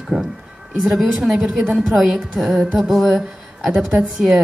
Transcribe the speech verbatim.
I zrobiłyśmy najpierw jeden projekt, to były adaptacje